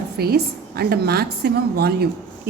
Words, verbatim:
surface and maximum volume.